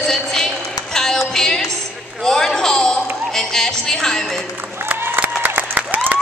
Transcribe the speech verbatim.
Presenting Kyle Pierce, Warren Hall, and Ashley Hyman.